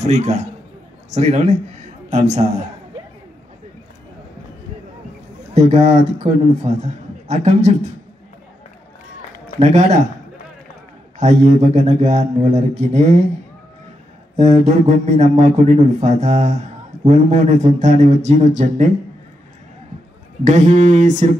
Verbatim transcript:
Afrika. Sering namanya Amsa. Ega tikko nu fata. Akam jirtu. Nagada. Hayye baga nagaan wal argine. Dorgommi namma kunin ulfata. Wal moone tontane wajjin hojjenne. Gahi sir